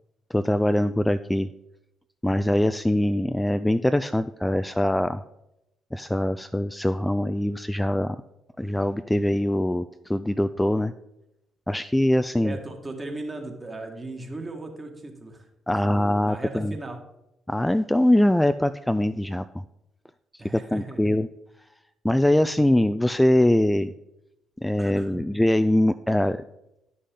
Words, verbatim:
tô trabalhando por aqui. Mas aí, assim, é bem interessante, cara, essa, essa, essa- seu ramo aí, você já, já obteve aí o título de doutor, né? Acho que, É, assim, tô, tô terminando. ah, De em julho eu vou ter o título. Tô ah, na tá reta terminando. final. Ah, então já é praticamente já, pô. Fica tranquilo. Mas aí, assim, você é, vê aí,